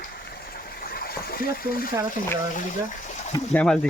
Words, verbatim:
Sila tuh di salah tinggal aku juga. Jamal di.